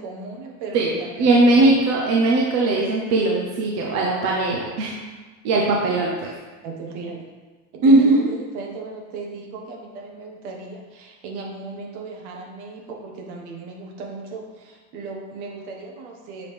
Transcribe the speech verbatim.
común, pero que Sí, y también en es México, en México le dicen piloncillo a la panela y al papelón, pues. fíjate, fíjate. Entiendo por qué es diferente. Bueno, te digo que a mí también me gustaría en algún momento viajar a México porque también me gusta mucho, lo, me gustaría conocer